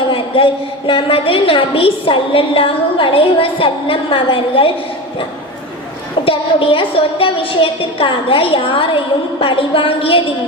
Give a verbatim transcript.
அவர்கள் நமது நபி ஸல்லல்லாஹு அலைஹி வஸல்லம் அவர்கள் தன்னுடைய சொந்த விஷயத்திற்காக யாரையும் பழிவாங்கியதில்லை.